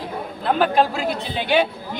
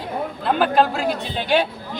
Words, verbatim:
ನಮ್ಮ ಕಲಬುರಗಿ ಜಿಲ್ಲೆಗೆ